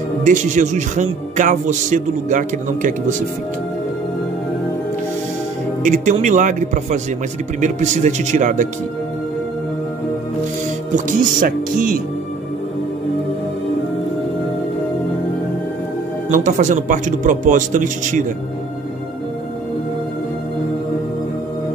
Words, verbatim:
Deixe Jesus arrancar você do lugar que Ele não quer que você fique. Ele tem um milagre para fazer, mas Ele primeiro precisa te tirar daqui. Porque isso aqui não está fazendo parte do propósito, então Ele te tira.